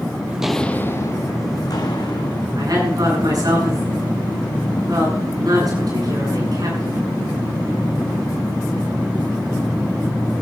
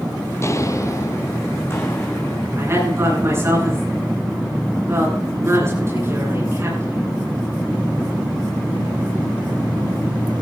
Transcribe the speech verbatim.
I hadn't thought of myself as, well, not as particularly captive.